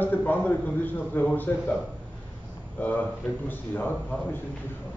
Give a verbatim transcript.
That's the boundary condition of the whole setup. Uh, let me see, how, how is it different?